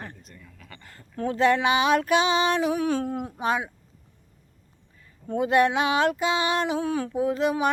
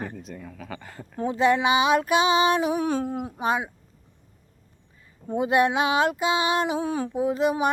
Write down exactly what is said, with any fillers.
முதனால் காணும் முதனால் காணும் புது